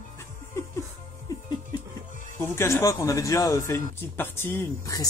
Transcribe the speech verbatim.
On vous cache pas qu'on avait déjà fait une petite partie, une pré